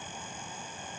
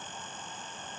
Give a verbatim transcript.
(no speech)